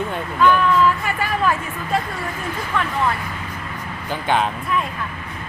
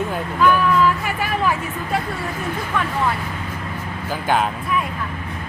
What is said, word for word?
ไงส่วนใหญ่ถ้าจะอร่อยที่สุดก็คือจืนทึกอ่อนๆกลางๆใช่ค่ะ